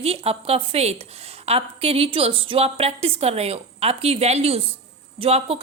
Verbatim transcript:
आपका फेथ, आपके रिचुअल्स जो आप प्रैक्टिस कर रहे हो, आपकी वैल्यूज़ जो आपको